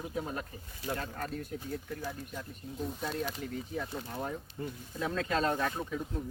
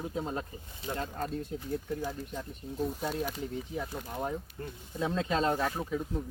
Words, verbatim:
તેમાં લખે આ દિવસે પિયત કર્યું, આ દિવસે આટલી સિંગો ઉતારી, આટલી વેચી, આટલો ભાવ આવ્યો, એટલે અમને ખ્યાલ આવે કે આટલું ખેડૂતનું